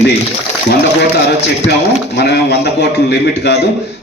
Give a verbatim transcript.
వంద కోట్ల అరవై చెప్పాము, మనం వంద కోట్ల లిమిట్ కాదు.